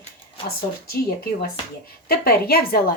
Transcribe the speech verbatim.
асорті, який у вас є. Тепер я взяла